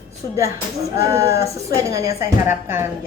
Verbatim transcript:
sudah uh, sesuai dengan yang saya harapkan.